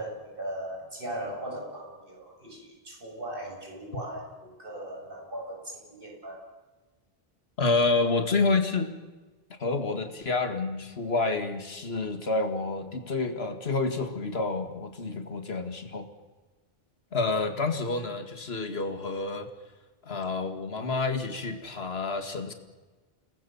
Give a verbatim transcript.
你的家人或者朋友一起出外游玩，有个难忘的经验吗？呃，我最后一次和我的家人出外是在我第最呃最后一次回到我自己的国家的时候。呃，当时候呢，就是有和啊、我妈妈一起去爬神。